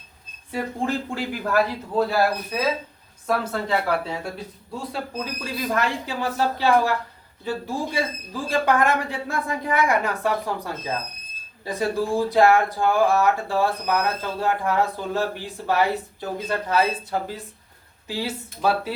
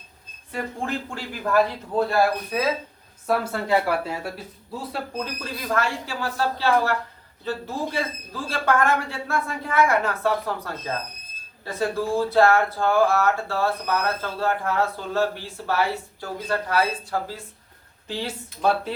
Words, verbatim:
से पूरी पूरी विभाजित हो जाए उसे सम संख्या कहते हैं। तो दो से पूरी पूरी विभाजित के मतलब क्या होगा, जो दो के दो के पहाड़ा में जितना संख्या आएगा ना सब सम संख्या, जैसे दो चार छः आठ दस बारह चौदह अठारह सोलह बीस बाईस चौबीस अट्ठाईस छब्बीस तीस बत्तीस